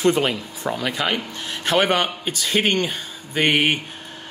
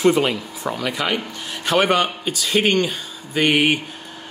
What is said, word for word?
swivelling from, okay? However, it's hitting the